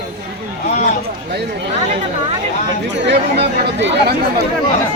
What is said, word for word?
table మీద పడద్దు